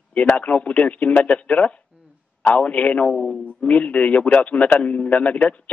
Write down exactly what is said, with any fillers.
የላክነው ቡድን እስኪመለስ ድረስ አሁን ይሄ ነው ሚል የጉዳቱን መጠን ለመግለጽ